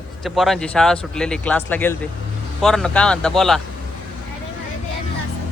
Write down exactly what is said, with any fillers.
ते पोरांची शाळा सुटलेली, क्लासला गेलते. पोरांना काय म्हणता बोला?